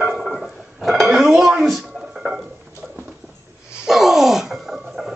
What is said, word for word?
These are the ones! Oh!